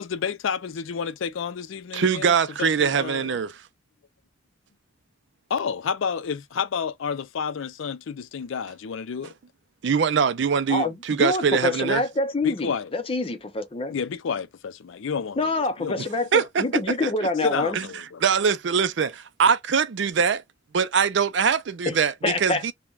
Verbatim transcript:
debate topics did you want to take on this evening? Two again? gods created heaven and earth. Oh, how about if? How about are the Father and Son two distinct gods? You want to do it? You want no? Do you want to do uh, two gods created heaven and earth? That's easy. Be quiet. That's easy, Professor Mac. Yeah, be quiet, Professor Mac. You don't want. No, to Professor Mac. You can you can win on that one. No, listen, listen. I could do that, but I don't have to do that because he